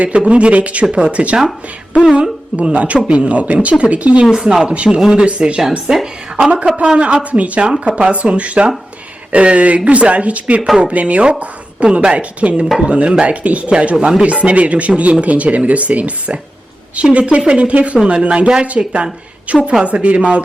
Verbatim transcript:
Ve bunu direkt çöpe atacağım. Bunun, bundan çok memnun olduğum için tabii ki yenisini aldım. Şimdi onu göstereceğim size. Ama kapağını atmayacağım. Kapağı sonuçta e, güzel, hiçbir problemi yok. Bunu belki kendim kullanırım. Belki de ihtiyacı olan birisine veririm. Şimdi yeni tenceremi göstereyim size. Şimdi Tefal'in teflonlarından gerçekten çok fazla verim aldım.